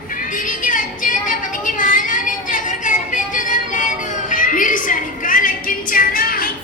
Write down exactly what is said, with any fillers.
తిరిగి వచ్చేటప్పటికి మాలో నుంచి ఒకరు కనిపించడం లేదు. మీరు సరిగ్గా లెక్కించారా?